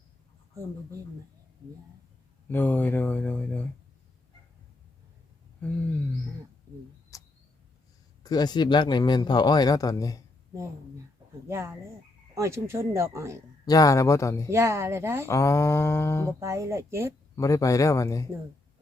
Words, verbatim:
เพิ่มไปเบ้นนะโดยโดยโดยโดยอืมคืออาชีพหลักในเมนเผาอ้อยแล้วตอนนี้แม่นะยาแล้วอ้อยชุมชนดอกอ้อยยาแล้วบ่ตอนนี้ยาเลยได้อ๋อบ่ไปแล้วเจ็บบ่ได้ไปแล้ววันนี้